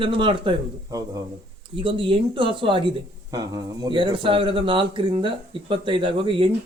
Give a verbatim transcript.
ಇದನ್ನು ಮಾಡ್ತಾ ಇರೋದು. ಈಗ ಒಂದು ಎಂಟು ಹಸು ಆಗಿದೆ. ಎರಡ್ ಸಾವಿರದ ನಾಲ್ಕರಿಂದ ಇಪ್ಪತ್ತೈದು ಆಗುವಾಗ ಎಂಟು